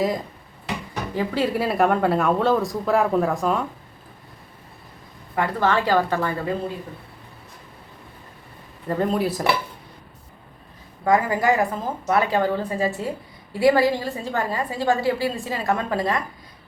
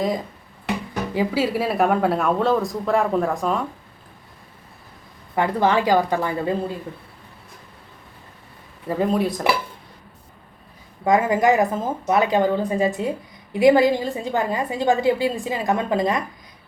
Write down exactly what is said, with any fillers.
எப்படி இருக்குன்னு எனக்கு கமெண்ட் பண்ணுங்கள். அவ்வளோ ஒரு சூப்பராக இருக்கும் இந்த ரசம். இப்போ அடுத்து வாழைக்காய் வறுத்தரலாம். இது அப்படியே மூடி இருக்கணும். இதை அப்படியே மூடி வச்சிடலாம். பாருங்கள், வெங்காய ரசமும் வாழைக்காய் வறுவலும் செஞ்சாச்சு. இதே மாதிரியே நீங்களும் செஞ்சு பாருங்கள். செஞ்சு பார்த்துட்டு எப்படி இருந்துச்சுன்னு எனக்கு கமெண்ட் பண்ணுங்கள்.